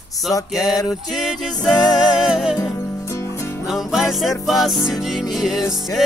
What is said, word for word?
Só quero te dizer, não vai ser fácil de me esquecer.